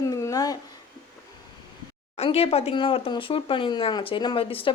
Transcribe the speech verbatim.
இருந்தீங்கன்னா அங்கேயே பார்த்தீங்கன்னா ஒருத்தவங்க ஷூட் பண்ணியிருந்தாங்க. சரி நம்ம டிஸ்டர்ப்